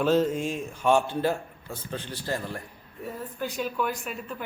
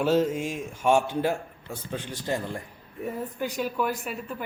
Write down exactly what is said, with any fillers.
നിങ്ങൾ ഈ ഹാർട്ടിൻ്റെ സ്പെഷ്യലിസ്റ്റ് ആയിരുന്നല്ലേ? സ്പെഷ്യൽ കോഴ്സ് എടുത്ത്